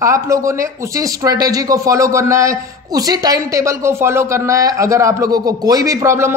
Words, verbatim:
आप लोगों ने उसी स्ट्रेटेजी को फॉलो करना है, उसी टाइम टेबल को फॉलो करना है। अगर आप लोगों को कोई भी प्रॉब्लम